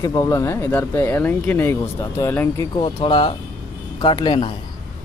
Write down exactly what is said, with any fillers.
की प्रॉब्लम है, इधर पे एलेंकी नहीं घुसता, तो एलेंकी को थोड़ा काट लेना है।